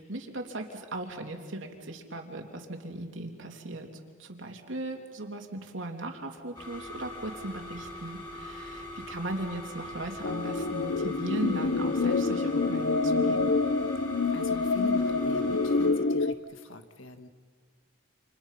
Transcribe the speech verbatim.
Mich überzeugt es auch, wenn jetzt direkt sichtbar wird, was mit den Ideen passiert. Zum Beispiel sowas mit Vor- und Nachher-Fotos oder kurzen Berichten. Wie kann man denn jetzt noch Leute am besten motivieren, dann auch selbst solche Rückmeldungen zu geben? Also viele machen eher mit, wenn sie direkt gefragt werden.